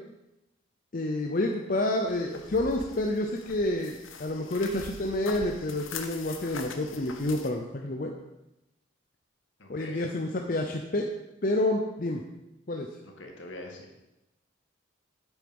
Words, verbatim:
Eh, voy a ocupar eh, opciones, pero yo sé que a lo mejor es H T M L, pero es un lenguaje demasiado primitivo para las páginas web. Hoy en día se usa P H P, pero dime, ¿cuál es? Ok, te voy a decir.